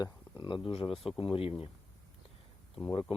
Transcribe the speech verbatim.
на дуже високому рівні. Тому рекомендую.